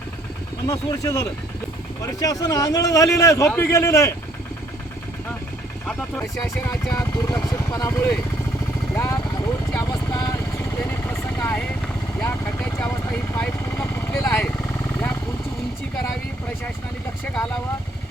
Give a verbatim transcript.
पन्नास वर्ष झालं प्रशासन आंधळ झालेलं आहे, झोपी गेलेलं आहे. आता प्रशासनाच्या दुर्लक्षितपणामुळे या रोडची अवस्था जीव देणे प्रसंग आहे. या खड्ड्याची अवस्था ही पाईप पूर्ण फुटलेला आहे. या पुढची उंची करावी, प्रशासनाने लक्ष घालावं.